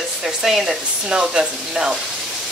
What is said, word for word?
They're saying that the snow doesn't melt.